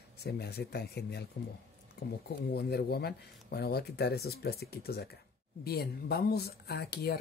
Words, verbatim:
se me hace tan genial como, como con Wonder Woman. Bueno, voy a quitar esos plastiquitos de acá. Bien, vamos aquí a